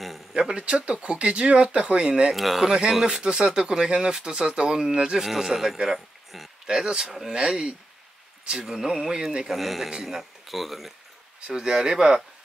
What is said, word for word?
うん、やっぱりちょっと苔地あった方がいいね。この辺の太さとこの辺の太さと同じ太さだから、うん、だけどそんなに自分の思いよねえかねだ気になって、そうだね。それであれば